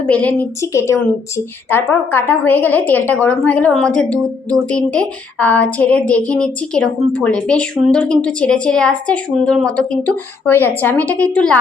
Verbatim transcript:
বেলে নিচ্ছি, কেটেও নিচ্ছি। তারপর কাটা হয়ে গেলে তেলটা গরম হয়ে গেলে ওর মধ্যে দু দু তিনটে ছেড়ে দেখে নিচ্ছি কীরকম ফোলে। বেশ সুন্দর কিন্তু ছেড়ে ছেড়ে আসছে, সুন্দর মতো কিন্তু হয়ে যাচ্ছে। আমি এটাকে একটু